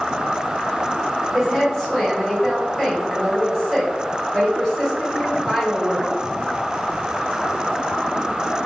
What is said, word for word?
His head swam and he felt faint and a little sick, but he persisted in the final work.